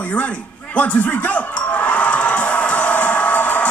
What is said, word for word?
You ready? One, two, three, go!